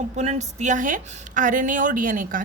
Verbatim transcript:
components दिया है RNA और डीएनए का,